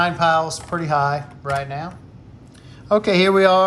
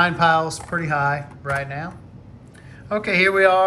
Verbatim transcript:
Pine pile's pretty high right now. Okay, here we are.